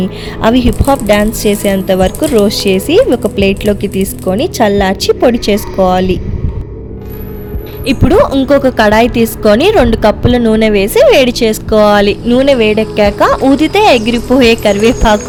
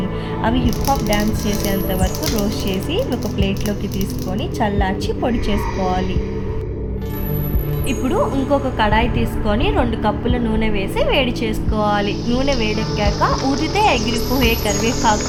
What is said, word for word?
అవి hip hop dance చేసేంత వరకు రోస్ట్ చేసి ఒక ప్లేట్లోకి తీసుకొని చల్లార్చి పొడి చేసుకోవాలి. ఇప్పుడు ఇంకొక కడాయి తీసుకొని రెండు కప్పుల నూనె వేసి వేడి చేసుకోవాలి. నూనె వేడెక్కాక ఊదితే ఎగిరిపోయే కరివేపాకు